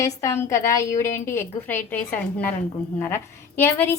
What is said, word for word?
చేస్తాం కదా ఈవిడేంటి egg fried rice అంటున్నారు అనుకుంటున్నారా? ఎవరి